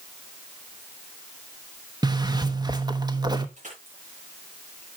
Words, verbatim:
(no speech)